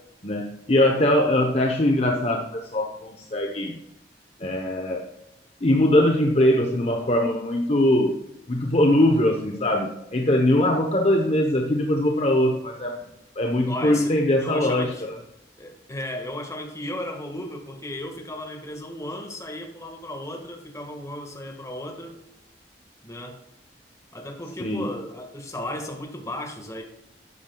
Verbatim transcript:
né? E eu até, eu até acho engraçado o pessoal que consegue é, ir mudando de emprego assim, de uma forma muito, muito volúvel, assim, sabe? Entra em um, ah, vou ficar dois meses aqui, depois vou para outro, mas é, é muito Nossa, por entender essa lógica, né? É, eu achava que eu era volúvel porque eu ficava na empresa um ano, saía, pulava para outra, ficava um ano, saía para outra, né? Até porque, pô, os salários são muito baixos aí.